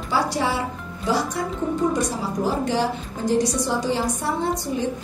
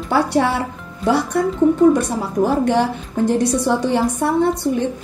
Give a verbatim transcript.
pacar, bahkan kumpul bersama keluarga menjadi sesuatu yang sangat sulit